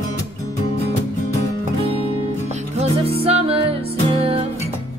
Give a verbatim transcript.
'Cause if summer's here